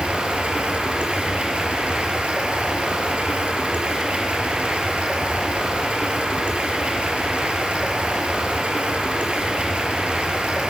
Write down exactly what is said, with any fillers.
(no speech)